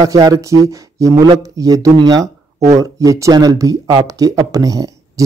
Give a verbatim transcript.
ख्याल रखिए। ये मुल्क, ये दुनिया और ये चैनल भी आपके अपने हैं।